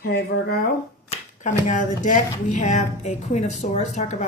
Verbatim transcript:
Okay, Virgo. Coming out of the deck, we have a Queen of Swords. Talk about